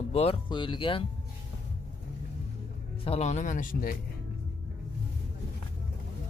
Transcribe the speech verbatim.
bor qo'yilgan. Saloni mana shunday.